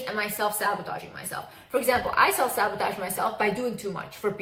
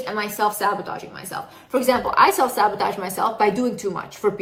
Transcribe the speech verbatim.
Am I self-sabotaging myself? For example, I self-sabotage myself by doing too much for people.